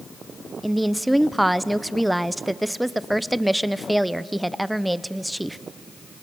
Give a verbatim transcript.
In the ensuing pause, Noakes realized that this was the first admission of failure he had ever made to his chief.